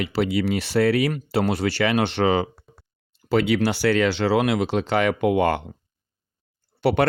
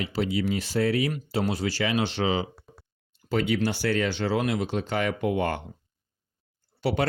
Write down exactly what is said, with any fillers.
подібні серії, тому, звичайно ж, подібна серія Жерони викликає повагу.